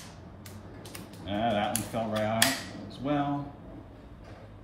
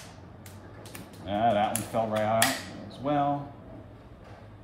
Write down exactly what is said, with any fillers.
Ah, that one fell right out as well.